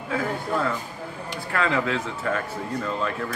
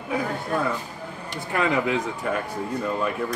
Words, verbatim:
Well, this kind of is a taxi, you know, like every